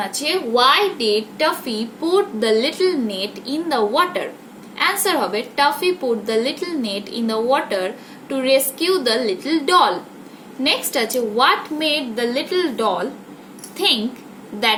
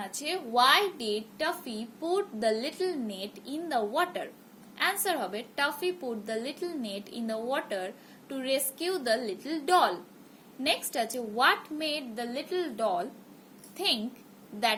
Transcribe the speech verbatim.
Why did Tuffy put the little net in the water? Answer hobe Tuffy put the little net in the water to rescue the little doll. Next ache what made the little doll think that